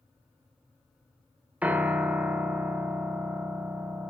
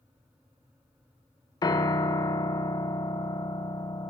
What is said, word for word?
(no speech)